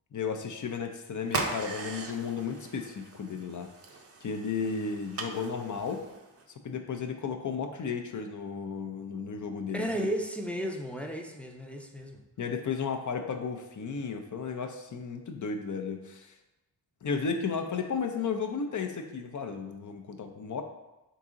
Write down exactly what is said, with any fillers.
Eu assisti Vendo Extreme, cara, eu lembro de um mundo muito específico dele lá. Que ele jogou normal, só que depois ele colocou Mock Creatures no, no, no jogo Era dele. esse mesmo, era esse mesmo, era esse mesmo. E aí depois um aquário pra golfinho, foi um negócio assim muito doido, velho. Eu vi aquilo lá e falei, pô, mas no meu jogo não tem isso aqui. Claro, vamos contar o mock.